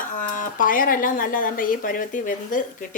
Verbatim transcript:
പയറെല്ലാം നല്ല നല്ല ഈ പരുവത്തിൽ വെന്ത് കിട്ടി.